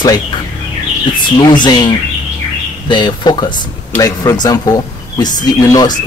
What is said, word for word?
like it's losing the focus. Like mm-hmm. for example, we see we know